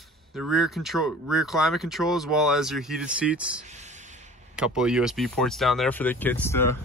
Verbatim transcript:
the rear control, rear climate control, as well as your heated seats. A couple of U S B ports down there for the kids to